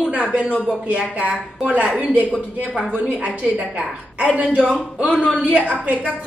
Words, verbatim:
Dans Benno Bokk Yakaar, on l'a une des quotidiens parvenus à Thiès Dakar. Aïda Ndiong, un non lié après quatre